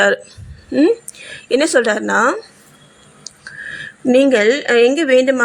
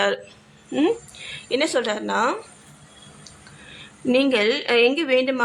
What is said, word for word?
ம் என்ன சொல்கிறாருன்னா, நீங்கள் எங்கே வேண்டுமா